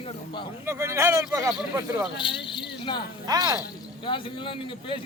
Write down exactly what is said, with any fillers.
இன்னும் கொஞ்ச நேரம் இருப்பாங்க, அப்புறம் படுத்துருவாங்க. நீங்க பேசி